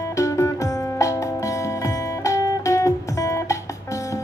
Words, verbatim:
(no speech)